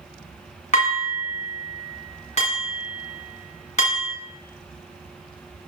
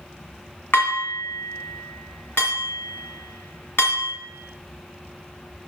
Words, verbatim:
(no speech)